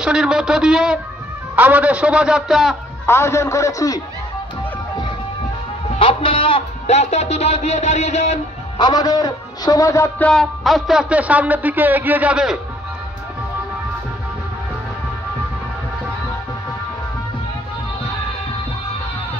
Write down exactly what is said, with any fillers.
প্রদর্শনীর মধ্য দিয়ে আমাদের শোভাযাত্রা আয়োজন করেছি। আপনারা রাস্তার দুধার দিয়ে দাঁড়িয়ে যান, আমাদের শোভাযাত্রা আস্তে আস্তে সামনের দিকে এগিয়ে যাবে।